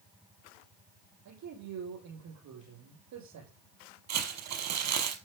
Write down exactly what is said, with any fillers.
I give you, in conclusion, this sentence.